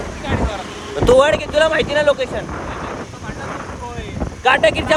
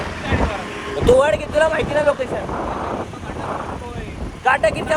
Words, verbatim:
तू वाढ की तुला माहिती ना लोकेशन काटागिरीच्या